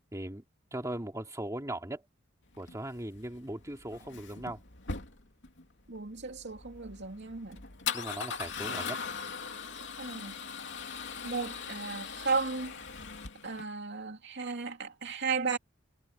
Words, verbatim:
Thì cho tôi một con số nhỏ nhất của số hàng nghìn nhưng bốn chữ số không được giống nhau. Bốn chữ số không được giống nhau hả? Nhưng mà nó là phải số nhỏ nhất. Một à, không à, hai, hai ba